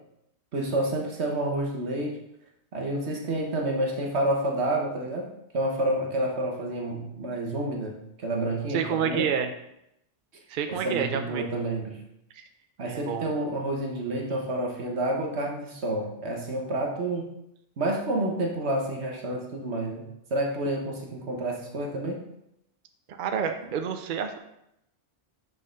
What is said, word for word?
O pessoal sempre serve um arroz de leite. Aí eu não sei se tem aí também, mas tem farofa d'água, tá ligado? Que é uma farofa, aquela farofazinha mais úmida, aquela branquinha Sei que como é que acompanha. é. Sei como é Essa é que é, muito já boa comi. também, bicho. Aí É sempre tem bom. um arrozinho de leite, uma farofinha d'água, carne de sol. É assim o prato mais comum que tem por lá, assim, em restaurantes e tudo mais, né? Será que por aí eu consigo encontrar essas coisas também? Cara, eu não sei.